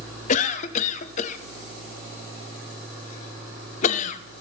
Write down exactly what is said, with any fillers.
(no speech)